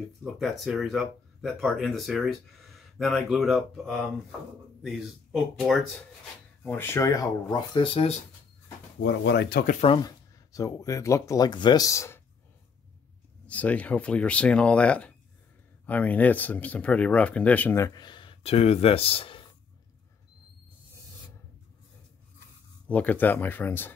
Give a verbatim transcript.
look that series up, that part in the series. Then I glued up um, these oak boards. I want to show you how rough this is, what, what I took it from. So it looked like this. See, hopefully you're seeing all that. I mean, it's in some pretty rough condition there, to this. Look at that, my friends.